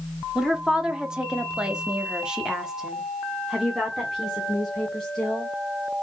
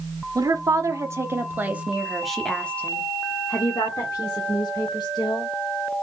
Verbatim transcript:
When her father had taken a place near her, she asked him, "Have you got that piece of newspaper still?"